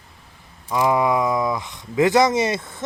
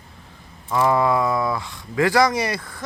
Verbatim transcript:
아, 매장에